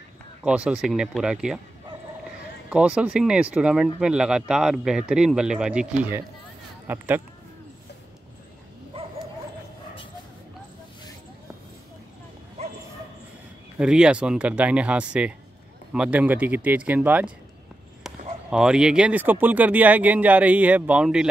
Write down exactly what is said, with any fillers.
कौशल सिंह ने पूरा किया। कौशल सिंह ने इस टूर्नामेंट में लगातार बेहतरीन बल्लेबाजी की है अब तक। रिया सोनकर दाहिने हाथ से मध्यम गति की तेज गेंदबाज, और ये गेंद इसको पुल कर दिया है। गेंद जा रही है बाउंड्री